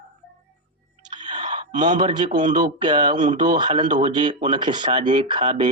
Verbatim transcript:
मोहबर जेको हूंदो हलंदो हुजे उनखे साॼे खाॿे